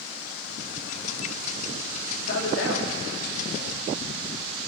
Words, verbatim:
Sound it down.